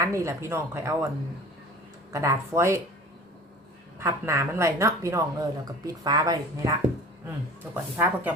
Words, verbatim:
อันนี้แหละพี่น้องค่อยเอาอันกระดาษฟอยล์พับหนามันไว้เนาะพี่น้องเออแล้วก็ปิดฟ้าไว้นี่ละอืมแล้วก็สิพาพวกแก